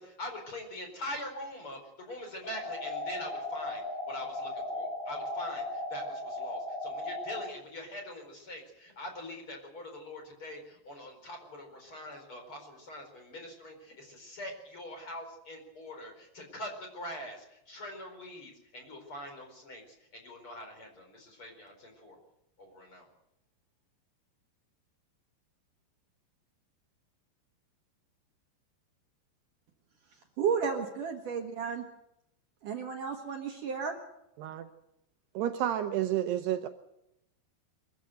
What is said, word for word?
I would clean the entire room up. The room is immaculate, and then I would find what I was looking for. I would find that which was lost. So when you're dealing, when you're handling the saints, I believe that the word of the Lord today, on, on top of what Rasan has, uh, Apostle Rasan has been ministering, is to set your house in order, to cut the grass, trim the weeds, and you'll find those snakes, and you'll know how to handle them. This is Fabian ten four, over and out. Ooh, that was good, Fabian. Anyone else want to share? Mark, what time is it? Is it